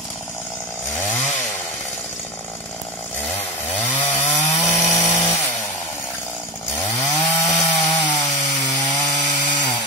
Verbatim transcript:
(no speech)